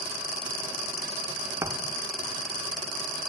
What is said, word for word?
(no speech)